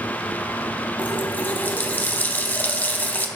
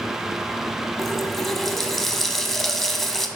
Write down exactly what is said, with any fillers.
(no speech)